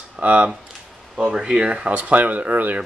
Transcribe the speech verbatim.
Um, over here, I was playing with it earlier.